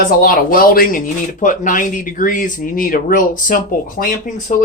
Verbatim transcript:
does a lot of welding and you need to put ninety degrees and you need a real simple clamping solution.